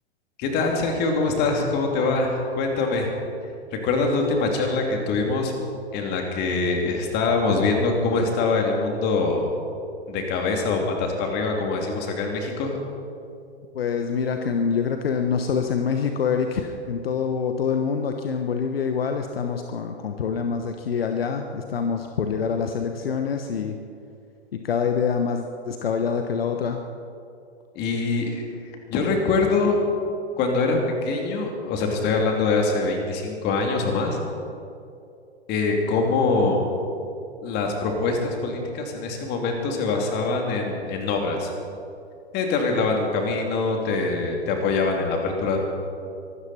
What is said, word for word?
¿Qué tal, Sergio? ¿Cómo estás? ¿Cómo te va? Cuéntame. ¿Recuerdas la última charla que tuvimos en la que estábamos viendo cómo estaba el mundo de cabeza o patas para arriba, como decimos acá en México? Pues mira que yo creo que no solo es en México, Eric, en todo, todo el mundo, aquí en Bolivia igual, estamos con, con problemas de aquí y allá, estamos por llegar a las elecciones y, y cada idea más descabellada que la otra. Y yo recuerdo cuando era pequeño, o sea, te estoy hablando de hace veinticinco años o más, eh, cómo las propuestas políticas en ese momento se basaban en, en obras. Eh, te arreglaban un camino, te, te apoyaban en la apertura